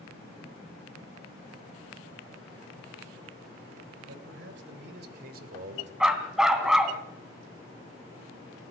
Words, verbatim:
And perhaps the meanest case of all